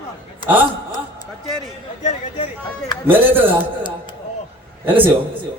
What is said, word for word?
மேலே ஏத்துறதா என்ன செய்யும்?